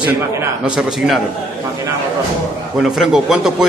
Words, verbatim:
Se, no se resignaron. Bueno, Franco, ¿cuánto puede